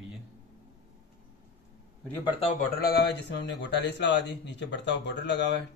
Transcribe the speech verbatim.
और ये बढ़ता हुआ बॉर्डर लगा हुआ है जिसमें हमने गोटा लेस लगा दी, नीचे बढ़ता हुआ बॉर्डर लगा हुआ है।